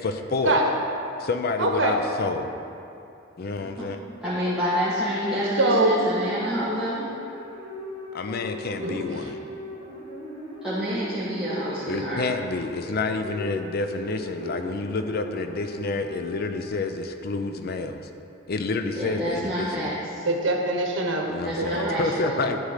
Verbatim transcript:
for sport. Somebody okay. without soul. You know what I'm saying? I mean, by that time, that's so is a man a hustler? A man can't be one. A man can be a hustler. It can't be. It's not even in a definition. Like when you look it up in a dictionary, it literally says excludes males. It literally says that. That's not facts. The definition of that's not facts.